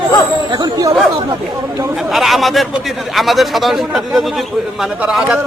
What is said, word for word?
এখন কি অবস্থা আপনাদের? তারা আমাদের প্রতি আমাদের সাধারণ শিক্ষার্থীদের যদি মানে তারা আঘাত